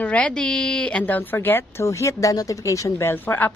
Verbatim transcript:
ready. And don't forget to hit the notification bell for up